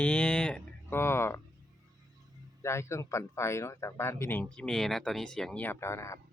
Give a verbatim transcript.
นี้ก็ย้ายเครื่องปั่นไฟเนาะจากบ้านพี่หนิงพี่เมย์นะตอนนี้เสียงเงียบแล้วนะครับ